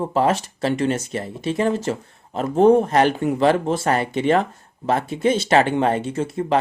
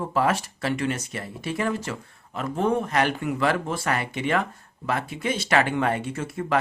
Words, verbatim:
वो past continuous की आएगी, ठीक है ना बच्चों। और वो हेल्पिंग वर्ब, वो सहायक क्रिया वाक्य के स्टार्टिंग में आएगी, क्योंकि